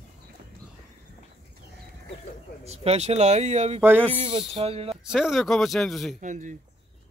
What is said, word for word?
Special I है भी कोई भी बच्चा जेड़ा सेहत देखो बच्चे दी तुसी। हां जी